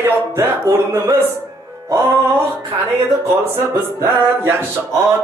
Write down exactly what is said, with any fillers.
hayotda o'rnimiz, oh, qani edi qolsa bizdan yaxshi ot